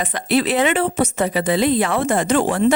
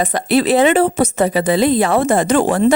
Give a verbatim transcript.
ಇವೆರಡು ಪುಸ್ತಕದಲ್ಲಿ ಯಾವುದಾದ್ರೂ ಒಂದ